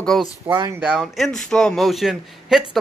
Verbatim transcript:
Goes flying down in slow motion, hits the